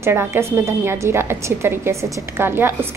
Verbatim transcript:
चढ़ा के उसमें धनिया जीरा अच्छी तरीके से चटका लिया। उसके